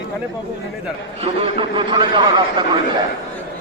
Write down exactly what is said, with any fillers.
শুধু একটু পেছনে যাওয়ার রাস্তা করে দেয়।